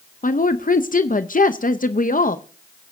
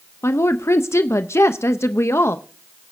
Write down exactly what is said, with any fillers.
My lord Prince did but jest, as did we all.